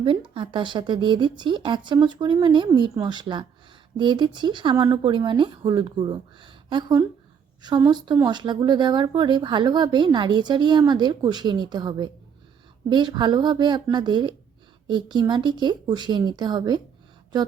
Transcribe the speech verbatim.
আর তার সাথে দিয়ে দিচ্ছি এক চামচ পরিমাণে মিট মশলা, দিয়ে দিচ্ছি সামান্য পরিমাণে হলুদ গুঁড়ো। এখন সমস্ত মশলাগুলো দেওয়ার পরে ভালোভাবে নাড়িয়ে চাড়িয়ে আমাদের কষিয়ে নিতে হবে। বেশ ভালোভাবে আপনাদের এই কিমাটিকে কষিয়ে নিতে হবে। যত